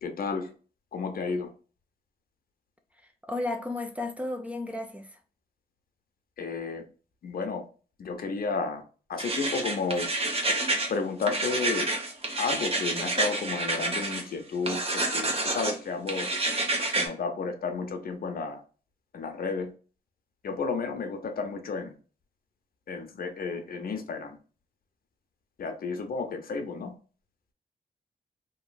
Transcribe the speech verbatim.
¿Qué tal? ¿Cómo te ha ido? Hola, ¿cómo estás? ¿Todo bien? Gracias. Eh, bueno, yo quería hace tiempo como preguntarte algo que me ha estado como generando una inquietud, porque tú sabes que ambos se nos da por estar mucho tiempo en la, en las redes. Yo por lo menos me gusta estar mucho en, en, Fe- eh, en Instagram y a ti supongo que en Facebook, ¿no?